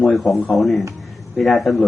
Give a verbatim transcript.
มวยของเขาเนี่ยเวลาตำรวจ